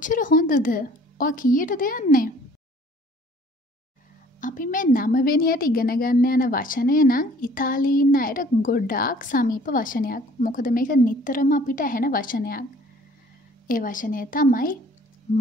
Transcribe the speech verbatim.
කොච්චර හොඳද? ඔයා කීයටද යන්නේ? අපි මේ නම වෙනියට ඉගෙන ගන්න යන වචනය නම් ඉතාලියේ ඉන්න අයට ගොඩාක් සමීප වචනයක්. මොකද මේක නිතරම අපිට ඇහෙන වචනයක්. ඒ වචනය තමයි